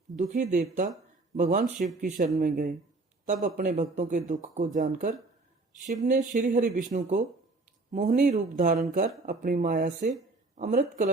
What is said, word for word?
दुखी देवता भगवान शिव की शरण में गए। तब अपने भक्तों के दुख को जानकर शिव ने श्री हरि विष्णु को मोहिनी रूप धारण कर अपनी माया से अमृत कलश